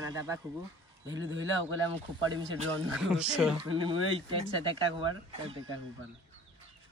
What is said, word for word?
नादा पाखु भेलु धोइला हो कहला म खोपाडी में से ड्रोन मुई इच्छा से टेका खोबार टेका खोबार